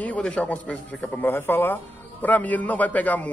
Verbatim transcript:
E vou deixar algumas coisas que a câmera vai falar. Para mim, ele não vai pegar muito.